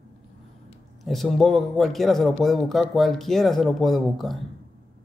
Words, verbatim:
Es un bobo que cualquiera se lo puede buscar, cualquiera se lo puede buscar.